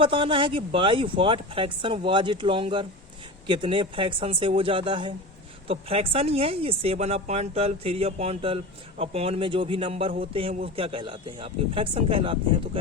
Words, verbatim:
बताना है कि by what fraction was it longer, कितने फ्रैक्शन से वो ज़्यादा है। तो फ्रैक्शन ही है ये, seven upon twelve, three upon twelve, upon में जो भी नंबर होते हैं वो क्या कहलाते हैं, आपके फ्रैक्शन कहलाते हैं। तो